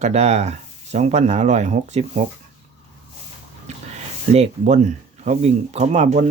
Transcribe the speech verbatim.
กฎาคมสองพันห้าร้อยหกสิบหกเลขบนเขาวิ่งเขามาบน